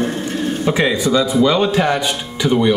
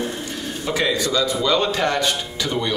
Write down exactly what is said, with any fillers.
Okay, so that's well attached to the wheel.